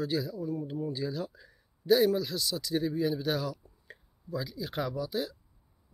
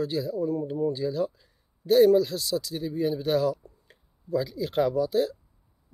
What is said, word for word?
ديالها او المضمون ديالها. دائما الحصه التدريبيه نبداها بواحد الايقاع بطيء